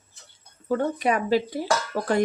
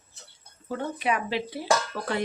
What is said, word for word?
ఇప్పుడు క్యాప్ పెట్టి ఒక